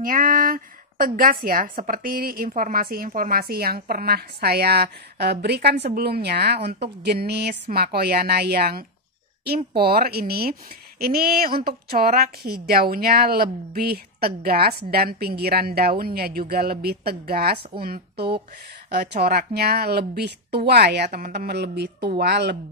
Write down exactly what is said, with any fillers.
nya tegas ya, seperti informasi-informasi yang pernah saya e, berikan sebelumnya untuk jenis Makoyana yang impor ini. Ini untuk corak hijaunya lebih tegas dan pinggiran daunnya juga lebih tegas. Untuk e, coraknya lebih tua ya teman-teman, lebih tua, lebih